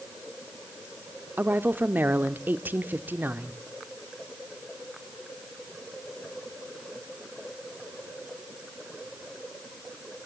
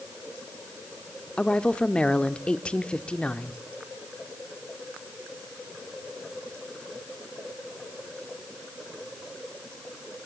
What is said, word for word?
Arrival from Maryland, eighteen fifty-nine.